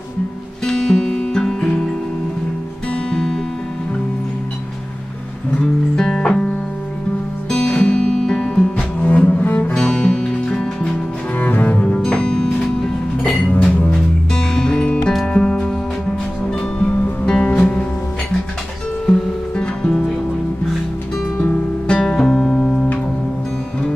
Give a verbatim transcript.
(no speech)